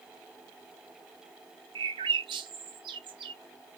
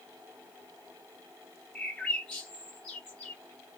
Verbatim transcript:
(no speech)